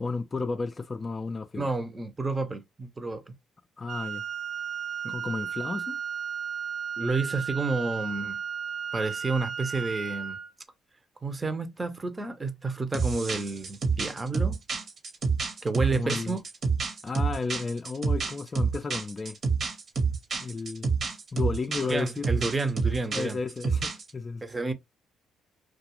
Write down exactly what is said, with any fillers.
¿O en un puro papel te formaba una figura? No, un, un puro papel, un puro papel. Ah, ya. ¿Como, como inflado, sí? Lo hice así como mm, parecía una especie de mm, ¿cómo se llama esta fruta? Esta fruta como del diablo, que huele Como el. pésimo. Ah, el. el oh, ¿cómo se llama? Empieza con D. El. Duolingo, iba a Durian, decir. el durian, durian, Ese, durian. ese, ese. ese, ese. Ese mismo.